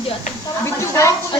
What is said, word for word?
Video ko?